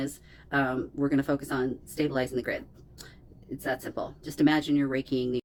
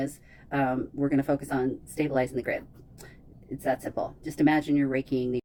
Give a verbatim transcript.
is um, we're going to focus on stabilizing the grid. It's that simple. Just imagine you're raking the